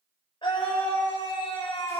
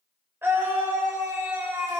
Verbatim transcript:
(no speech)